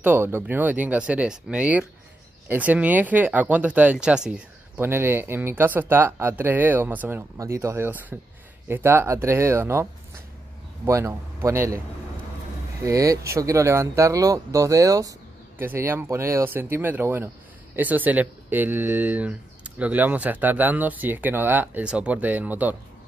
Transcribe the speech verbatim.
Todo, lo primero que tienen que hacer es medir el semieje a cuánto está el chasis. Ponele, en mi caso está a tres dedos más o menos, malditos dedos. Está a tres dedos, ¿no? Bueno, ponele. Eh, yo quiero levantarlo dos dedos, que serían ponerle dos centímetros. Bueno, eso es el, el, lo que le vamos a estar dando si es que nos da el soporte del motor.